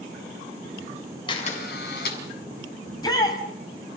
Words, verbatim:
(no speech)